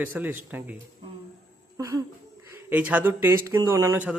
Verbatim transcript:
Specialist নাকি? এই ছাতুর test কিন্তু অন্যান্য ছাতু